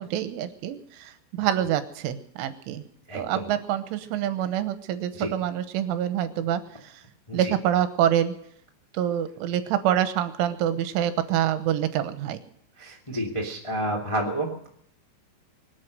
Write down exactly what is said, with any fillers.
ওটাই আরকি ভালো যাচ্ছে আরকি। তো একদম। আপনার কণ্ঠ শুনে মনে হচ্ছে যে ছোট জি। মানুষই হবেন হয়তোবা জি। লেখাপড়া করেন। তো লেখাপড়া সংক্রান্ত বিষয়ে কথা বললে কেমন হয়? জি, বেশ আ ভালো।